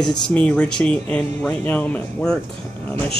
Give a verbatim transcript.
It's me, Richie, and right now I'm at work. Um, I